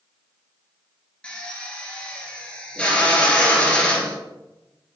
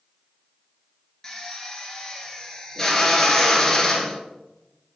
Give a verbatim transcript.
(no speech)